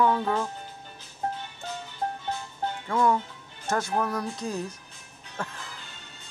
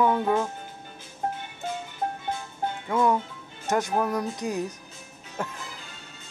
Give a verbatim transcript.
Come on, girl. Come on. Touch one of them keys.